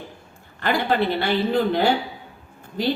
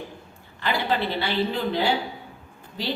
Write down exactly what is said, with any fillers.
அடுத்து பண்ணிங்கன்னா இன்னொன்று வீ